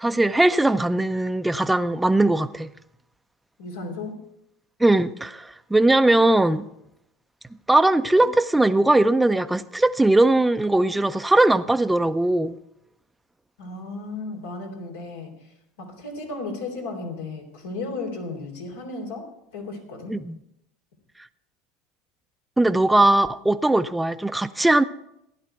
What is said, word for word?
사실 헬스장 가는 게 가장 맞는 것 같아. 유산소? 응. 왜냐면 다른 필라테스나 요가 이런 데는 약간 스트레칭 이런 거 위주라서 살은 안 빠지더라고. 아, 나는 근데 막 체지방도 체지방인데 근육을 좀 유지하면서 빼고 싶거든. 응. 근데 너가 어떤 걸 좋아해? 좀 같이 한